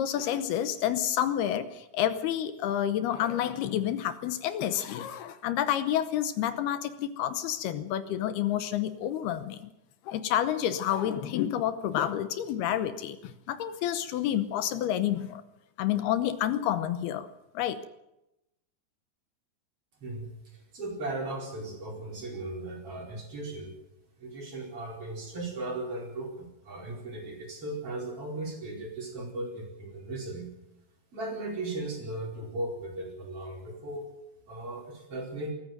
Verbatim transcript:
universes exist, then somewhere every uh, you know unlikely event happens endlessly, and that idea feels mathematically consistent but you know emotionally overwhelming. It challenges how we think about probability and rarity. Nothing feels truly impossible anymore. I mean, only uncommon here, right?